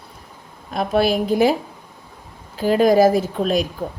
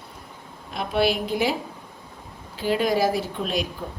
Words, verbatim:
അപ്പോൾ എങ്കിൽ കേട് വരാതിരിക്കുള്ളായിരിക്കും.